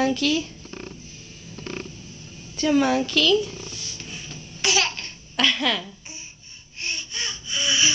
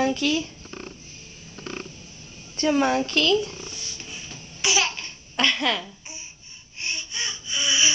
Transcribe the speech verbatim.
Monkey? It's a monkey?